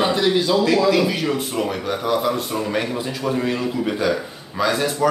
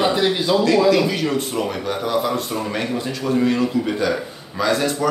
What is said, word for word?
Na televisão não tem, tem vídeo meu de Strongman, quando eu tava falando de Strongman, tem bastante coisa minha no YouTube até. Mas é esporte.